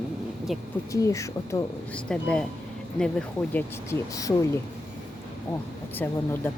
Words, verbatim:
як потієш, ото з тебе не виходять ті солі. О, оце воно